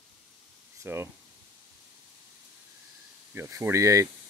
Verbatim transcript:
So we got forty-eight.